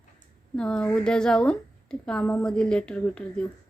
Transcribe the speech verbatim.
उद्या जाऊन ते कामामध्ये लेटर बिटर देऊ.